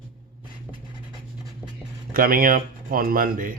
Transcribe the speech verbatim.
coming up on Monday.